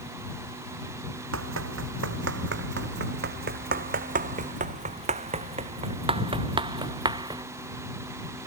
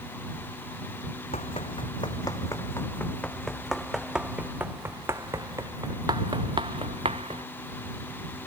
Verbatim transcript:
(no speech)